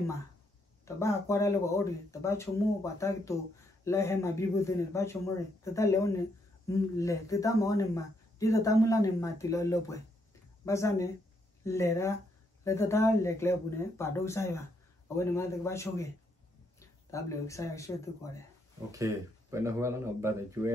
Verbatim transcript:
mà tao ba qua đây là bảo rồi tao ba chồng mua bà ta tổ lại hay mà bị bớt này ba chồng mua rồi tao ta léo này lẻ tao ta món này mà đi tao ta mua này mà thì lo lo bồi ba giờ này lẻ ra lẻ tao ta lẻ lẻ bún này bà đâu sai mà ở bên mà tao ba chồng kì tao lấy sai sai tôi qua đây ok bên đó hoa nó nó ba để chú